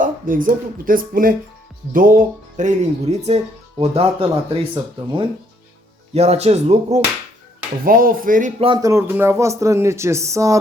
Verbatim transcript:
De exemplu, puteți spune două, trei lingurițe o dată la trei săptămâni, iar acest lucru va oferi plantelor dumneavoastră necesar